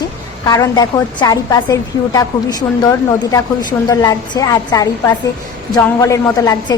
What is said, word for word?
কারণ দেখো চারিপাশের ভিউটা খুবই সুন্দর, নদীটা খুবই সুন্দর লাগছে আর চারিপাশে জঙ্গলের মতো লাগছে।